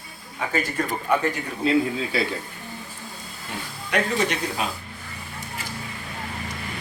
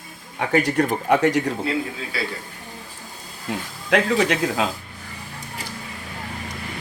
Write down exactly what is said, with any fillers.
ಆ ಕೈ ಜಗ್ಗಿರ್ಬೇಕು, ಆ ಕೈ ಜಗ್ಗಿರ್ಬೇಕು. ನಿನ್ನ ಹಿಂದಿನ ಕೈ ಜಗ್ಗಿ. ಹ್ಞೂ ಟೈಟ್ ಹಿಡ್ಕೊ, ಜಗ್ಗಿರು. ಹಾಂ